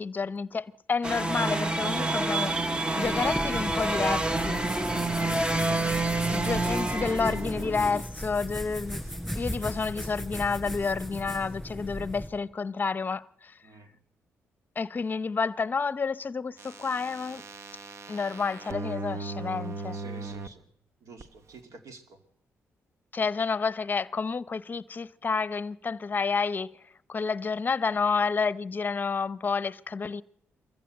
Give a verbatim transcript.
i giorni insieme. È normale perché comunque abbiamo due caratteri un po' diversi, due sensi dell'ordine diverso. Io tipo sono disordinata, lui è ordinato, cioè che dovrebbe essere il contrario, ma... E quindi ogni volta, no, ti ho lasciato questo qua, eh, ma... Normale, cioè alla fine sono scemenze. Sì, sì, sì, giusto, sì, ti capisco. Cioè sono cose che comunque sì, ci sta, che ogni tanto sai, hai quella giornata no, e allora ti girano un po' le scatoline.